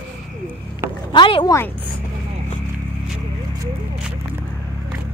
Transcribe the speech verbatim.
Not at once.